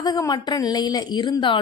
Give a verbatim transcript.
சாதகமற்ற நிலையில் இருந்தாலும்